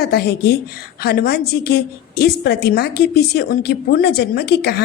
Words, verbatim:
जाता है कि हनुमान जी के इस प्रतिमा के पीछे उनकी पूर्ण जन्म की कहानी